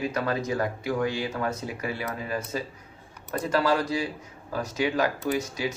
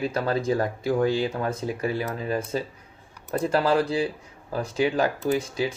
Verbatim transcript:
તમારી જે લાગતી હોય એ તમારે સિલેક્ટ કરી લેવાની રહેશે. પછી તમારો જે સ્ટેટ લાગતું હોય સ્ટેટ